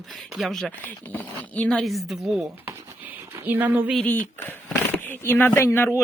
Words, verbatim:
Я вже і, і на Різдво, і на Новий рік, і на день народження.